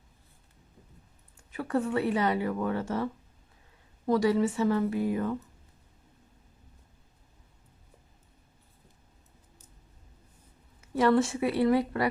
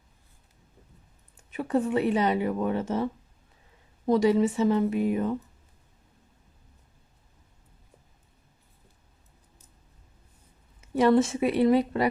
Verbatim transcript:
Çok hızlı ilerliyor bu arada. Modelimiz hemen büyüyor. Yanlışlıkla ilmek bırak